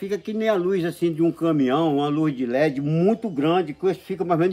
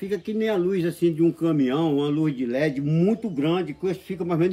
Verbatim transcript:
fica que nem a luz assim de um caminhão, uma luz de L E D muito grande, que fica mais ou menos